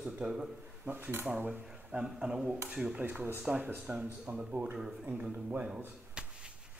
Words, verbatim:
of Dover, not too far away, um, and I walked to a place called the Stiper Stones on the border of England and Wales.